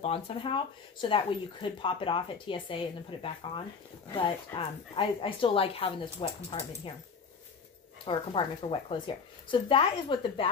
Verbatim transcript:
on somehow, so that way you could pop it off at T S A and then put it back on. But um, I, I still like having this wet compartment here, or compartment for wet clothes here. So that is what the back